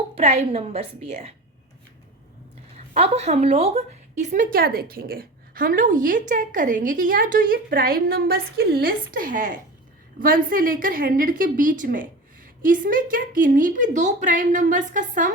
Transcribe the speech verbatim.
Prime numbers भी है। अब हम लोग इसमें क्या देखेंगे, हम लोग ये चेक करेंगे कि यार जो ये प्राइम नंबर्स की लिस्ट है वन से लेकर हंड्रेड के बीच में, इसमें क्या किन्हीं भी दो प्राइम नंबर्स का सम